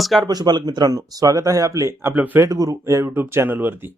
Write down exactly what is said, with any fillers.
नमस्कार पशुपालक मित्रांनो, स्वागत आहे आपले आपल्या फेट गुरु या यूट्यूब चॅनलवरती।